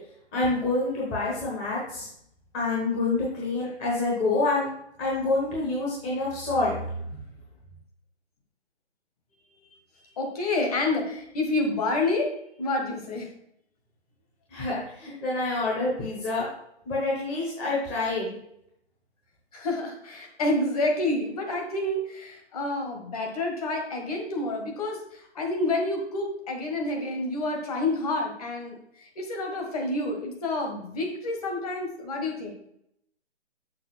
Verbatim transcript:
I'm going to buy some mats. I'm going to clean as I go, and I'm going to use enough salt. Okay, and if you burn it, what do you say? Then I order pizza, but at least I tried. Exactly. But I think uh, better try again tomorrow, because I think when you cook again and again, you are trying hard, and it's not a failure. It's a victory sometimes. What do you think?